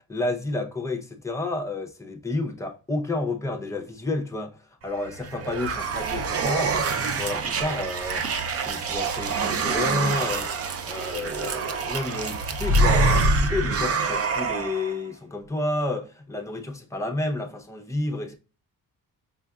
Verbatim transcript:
L'Asie, la Corée, et cetera, euh, c'est des pays où tu n'as aucun repère déjà visuel, tu vois. Alors, euh, certains panneaux sont gravés, et cetera. Mais pour la plupart, euh, c'est tu vois, c'est une euh, même identité, tu vois, identité, les gens sont pas tous les- ils sont comme toi, euh, la nourriture, c'est pas la même, la façon de vivre, et cetera.